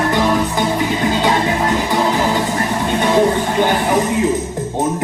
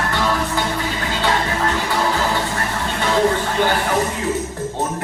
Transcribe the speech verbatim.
Horse Class Audio.